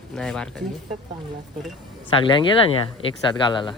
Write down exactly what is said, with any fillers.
नाही बारका चांगला चांगल्या घे जा एक साथ घालायला.